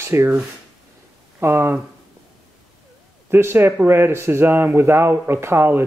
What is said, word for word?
here. Uh, this apparatus is on without a collet.